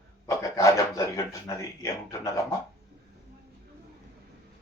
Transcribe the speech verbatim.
ఒక కార్యం జరిగి ఉంటున్నది. ఏముంటున్నదమ్మా?